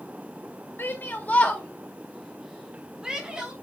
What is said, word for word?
Leave me alone! Leave me alone!